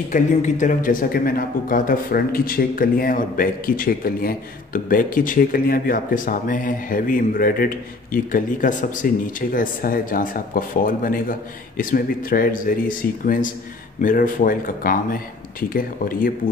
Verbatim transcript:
कलियों की तरफ, जैसा कि मैंने आपको कहा था, फ्रंट की छः कलियाँ हैं और बैक की छः कलियाँ हैं। तो बैक की छः कलियाँ भी आपके सामने हैं, हैवी एम्ब्रॉयडर्ड। ये कली का सबसे नीचे का हिस्सा है जहाँ से आपका फॉल बनेगा। इसमें भी थ्रेड, जरी, सीक्वेंस, मिरर फॉयल का काम है, ठीक है। और ये पूरी